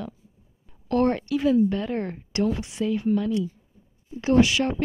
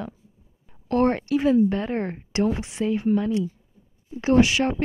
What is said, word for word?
Or even better, don't save money. Go shopping